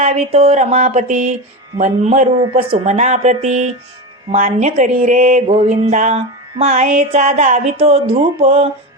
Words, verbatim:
लावितो रमापती मन्मरूप सुमना प्रती मान्य करी रे गोविंदा मायेचा दावितो धूप